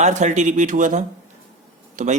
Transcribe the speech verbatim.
are thirty repeat हुआ था, तो भाई